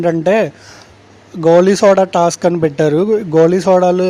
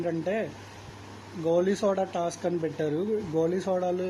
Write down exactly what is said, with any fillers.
ఏంటంటే గోలీ soda task అని పెట్టారు. గోలీ సోడాలు